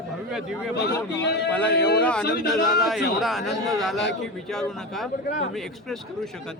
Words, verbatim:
भव्य दिव्य बघून मला एवढा आनंद झाला एवढा आनंद झाला की विचारू नका, तुम्ही एक्सप्रेस करू शकत